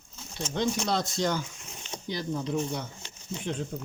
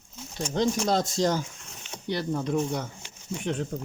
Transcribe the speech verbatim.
To wentylacja, jedna, druga. Myślę, że powinno